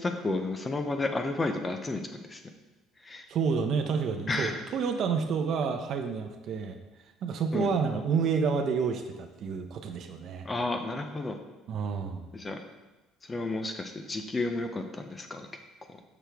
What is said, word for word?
ザクをその場でアルバイトが集めちゃうんですね。そうだね、確かに。そう、トヨタの人が入るんじゃなくて、なんかそこはなんか運営側で用意してたっていうことでしょうね。ああ、なるほど。うん。じゃあ、それはもしかして時給も良かったんですか、結構。